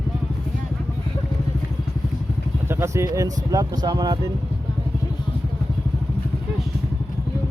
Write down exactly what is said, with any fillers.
At saka si Ens Vlog kasama natin.